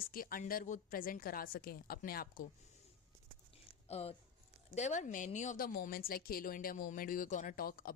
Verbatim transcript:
इसके अंडर वो प्रेजेंट करा सकें अपने आप को. uh, there were many of the moments like Khelo India movement, we were gonna talk